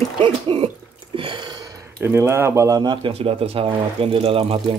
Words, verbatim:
Inilah balanak yang sudah terselamatkan di dalam hati yang